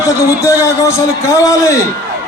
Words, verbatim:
ఉద్యోగ అవకాశాలు కావాలి.